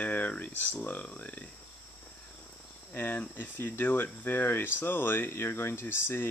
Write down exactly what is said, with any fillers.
very slowly. And if you do it very slowly, you're going to see